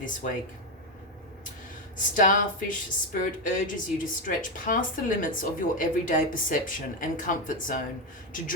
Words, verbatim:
this week. Starfish spirit urges you to stretch past the limits of your everyday perception and comfort zone to